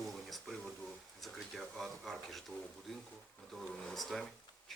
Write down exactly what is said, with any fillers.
з приводу закриття арки житлового будинку металевими листами.